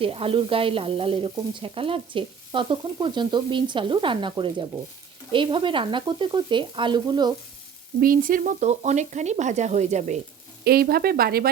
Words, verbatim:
যে আলুর গায়ে লাল লাল এরকম ছ্যাঁকা লাগছে ততক্ষণ পর্যন্ত বিনস আলু রান্না করে যাব। এইভাবে রান্না করতে করতে আলুগুলো বিনসের মতো অনেকখানি ভাজা হয়ে যাবে। এইভাবে বারে বারে